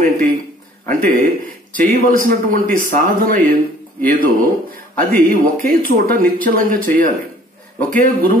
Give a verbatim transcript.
ఏంటి అంటే చేయవలసినటువంటి సాధన ఏదో అది ఒకే చోట నిశ్చలంగా చేయాలి. ఒకే గురువు